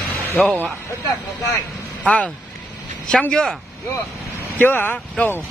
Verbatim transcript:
Đồ ạ. Tất cả có cái. Ờ. Xong chưa? Chưa. Chưa hả? Đồ.